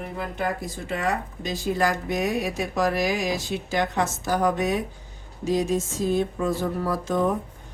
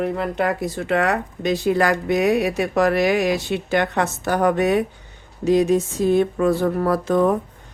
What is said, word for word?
পরিমাণটা কিছুটা বেশি লাগবে, এতে করে এই শীতটা খাস্তা হবে। দিয়ে দিচ্ছি প্রয়োজন মতো